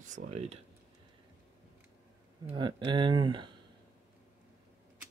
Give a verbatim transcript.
slide that in.